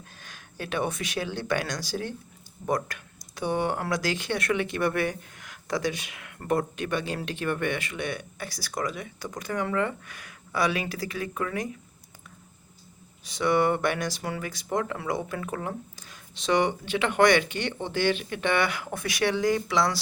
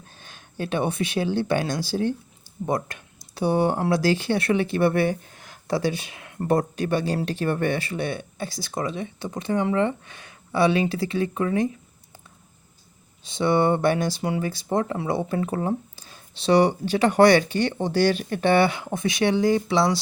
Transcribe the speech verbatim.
এটা অফিসিয়ালি বাইন্যান্সেরই বট। তো আমরা দেখি আসলে কিভাবে তাদের বটটি বা গেমটি কিভাবে আসলে অ্যাক্সেস করা যায়। তো প্রথমে আমরা লিঙ্কটিতে ক্লিক করে নিই। সো বাইন্যান্স মুনবিক্স বট আমরা ওপেন করলাম। সো যেটা হয় আর কি, ওদের এটা অফিসিয়ালি প্লান্স